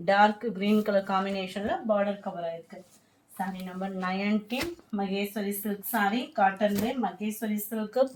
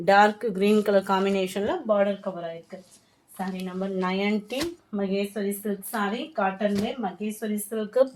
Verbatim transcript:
Dark green colour காம்பினேஷனில் border cover ஆயிருக்கு. Sorry number nineteen Maheswari silk sorry, காட்டன்லே Maheswari silk